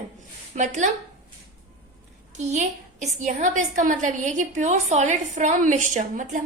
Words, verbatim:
मतलब कि ये इस यहाँ पे इसका मतलब ये कि प्योर सॉलिड फ्रॉम मिक्सचर, मतलब